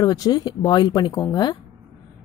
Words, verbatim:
வச்சு பாயில் பண்ணிக்கோங்க.